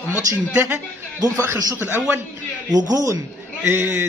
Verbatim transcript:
الماتش انتهى جون في اخر الشوط الاول وجون